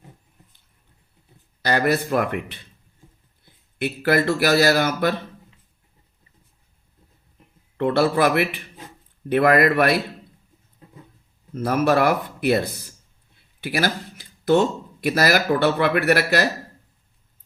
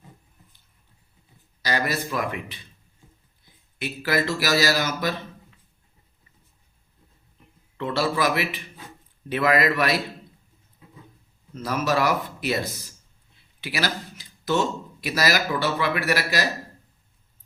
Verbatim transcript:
Average profit equal to क्या हो जाएगा यहाँ पर, total profit divided by number of years, ठीक है ना। तो कितना आएगा, टोटल प्रॉफिट दे रखा है